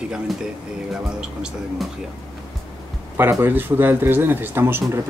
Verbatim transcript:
específicamente eh, grabados con esta tecnología. Para poder disfrutar del tres D necesitamos un